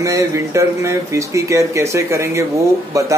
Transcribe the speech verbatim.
में विंटर में फिश की केयर कैसे करेंगे वो बता